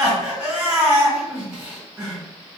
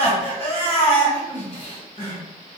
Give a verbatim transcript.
(no speech)